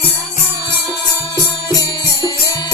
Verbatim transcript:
(no speech)